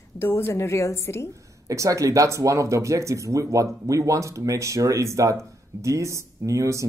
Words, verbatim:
those in a real city? Exactly, that's one of the objectives. We, what we want to make sure is that these news